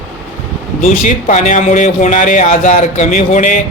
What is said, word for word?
दूषित पाण्यामुळे होणारे आजार कमी होणे,